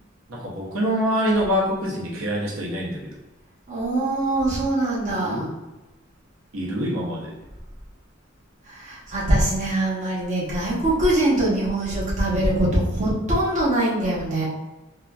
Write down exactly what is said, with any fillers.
なんか僕の周りの外国人で嫌いな人いないんだけど。おー、そうなんだ。いるいる今まで。私ね、あんまりね、外国人と日本食食べることほとんどないんだよね。